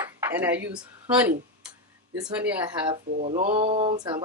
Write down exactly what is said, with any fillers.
and I use honey. This honey I have for a long time.